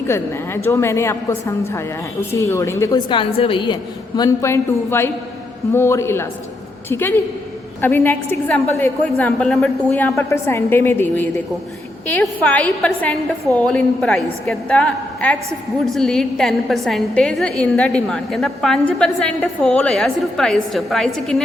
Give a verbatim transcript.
करना है जो मैंने आपको समझाया है उसी अकॉर्डिंग। देखो इसका आंसर वही है one point two five more elastic, ठीक है जी। अभी नेक्स्ट एग्जांपल देखो, एग्जांपल नंबर टू यहाँ पर परसेंटेज में दी हुई है। देखो ए five percent fall in price, कहता x goods lead ten percentage in the demand, कहता पाँच परसेंट फॉल होया सिर्फ प्राइस च, प्राइस च किन्ने